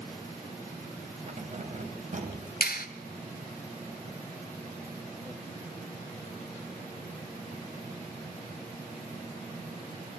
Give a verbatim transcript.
(no speech)